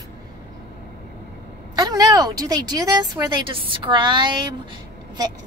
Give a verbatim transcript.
I don't know, do they do this where they describe the